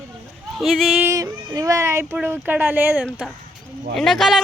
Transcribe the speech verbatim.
ఇది రివర్ ఇప్పుడు ఇక్కడ లేదంతా ఎండాకాలం